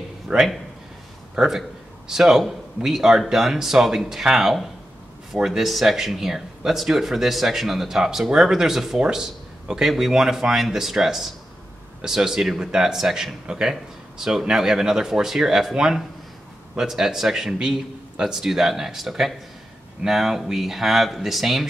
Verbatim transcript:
right? Perfect. So we are done solving tau for this section here. Let's do it for this section on the top. So wherever there's a force, okay, we want to find the stress associated with that section, okay? So now we have another force here, F one. Let's at section B, let's do that next, okay? Now we have the same